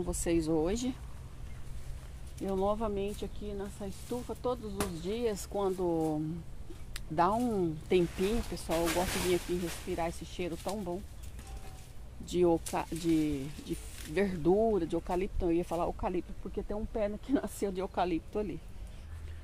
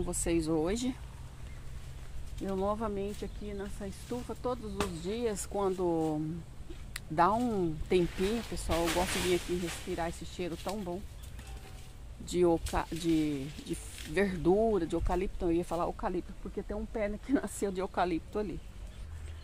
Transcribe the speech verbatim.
vocês hoje. Eu novamente aqui nessa estufa todos os dias, quando dá um tempinho, pessoal, eu gosto de vir aqui respirar esse cheiro tão bom de, oca, de, de verdura, de eucalipto. Eu ia falar eucalipto porque tem um pé que nasceu de eucalipto ali.